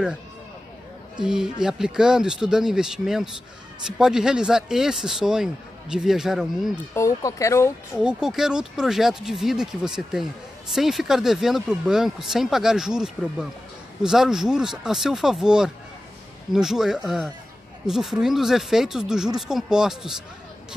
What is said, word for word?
e, e aplicando, estudando investimentos, se pode realizar esse sonho de viajar ao mundo. Ou qualquer outro. Ou qualquer outro projeto de vida que você tenha, sem ficar devendo para o banco, sem pagar juros para o banco. Usar os juros a seu favor, no, uh, usufruindo os efeitos dos juros compostos,